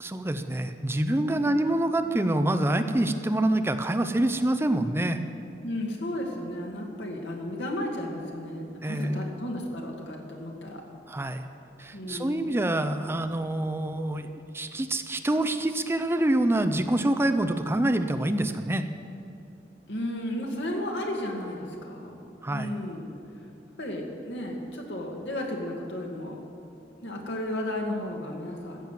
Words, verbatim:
そうですね。自分が何者かっていうのをまず相手に知ってもらわなきゃ会話成立しませんもんね。うん、そうですよね。あの、やっぱり、あの、身構えちゃいますよね。あの人、だええ。どんな人だろうとかって思ったら。はい。うん。そういう意味じゃ、あの、引きつ人を引きつけられるような自己紹介文をちょっと考えてみた方がいいんですかね。うーん、ま、それもありじゃないですか。うはい。ん。やっぱりね、ちょっとネガティブなことよりも、ね、明るい話題の方が皆さん